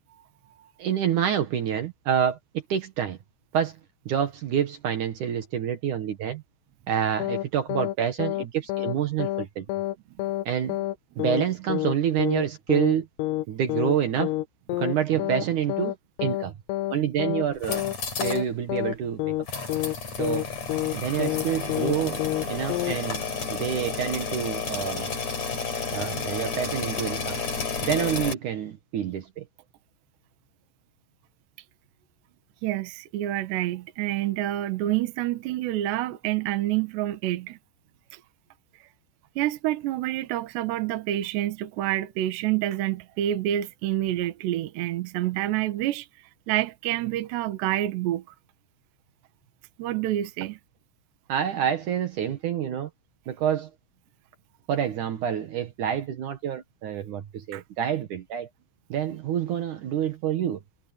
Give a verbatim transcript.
In in my opinion, uh, it takes time. First, jobs gives financial stability only then. Uh, if you talk about passion, it gives emotional fulfillment. And balance comes only when your skill they grow enough to convert your passion into income. Only then you are uh, you will be able to make a profit. So when your skills grow enough and they turn into uh, uh, your passion into income, then only you can feel this way. Yes, you are right. And uh, doing something you love and earning from it. Yes, but nobody talks about the patience required. Patient doesn't pay bills immediately, and sometimes I wish life came with a guidebook. What do you say? I I say the same thing, you know, because for example, if life is not your uh, what to say guide bill, right? Then who's gonna do it for you?